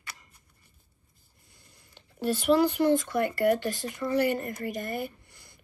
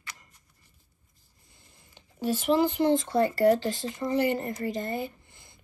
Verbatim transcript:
This one smells quite good. This is probably an everyday.